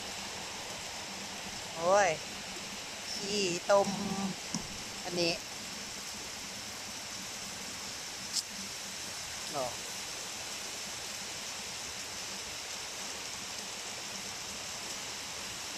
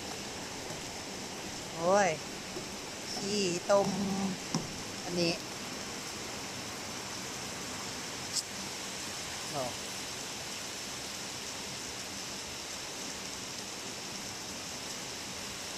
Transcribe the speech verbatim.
โอ้ยขี้ต้มอันนี้เนาะ